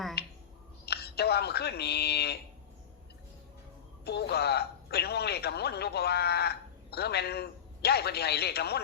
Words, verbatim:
แต่ว่าเมื่อคืนนี้ปู่ก็เป็นห่วงเลขละมุนอยู่เพราะว่าเออแม่นย้ายเพิ่นสิให้เลขละมุน